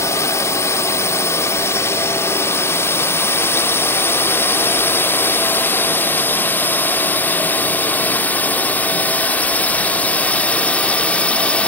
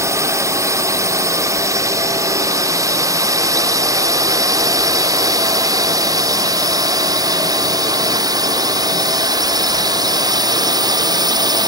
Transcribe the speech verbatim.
(no speech)